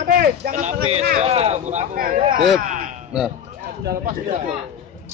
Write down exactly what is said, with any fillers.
Jangan lapis, ya, sip. Nah, udah lepas sudah.